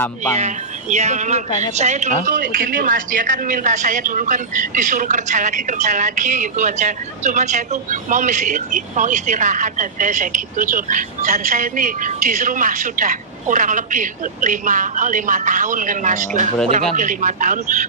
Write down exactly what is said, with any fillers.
gampang. Iya, ya memang saya dulu Hah? tuh gini Mas, dia kan minta saya dulu kan disuruh kerja lagi kerja lagi gitu aja. Cuma saya tuh mau mau istirahat aja saya gitu. Dan saya ini di rumah sudah kurang lebih lima lima tahun kan Mas, oh, kurang kan lebih lima tahun.